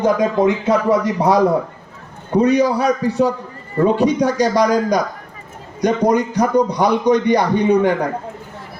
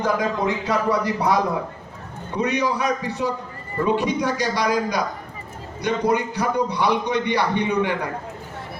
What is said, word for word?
যাতে পৰীক্ষাটো আজি ভাল হয় ঘূৰি অহাৰ পিছত ৰখি থাকে বাৰেণ্ডাত যে পৰীক্ষাটো ভালকৈ দি আহিলো নে নাই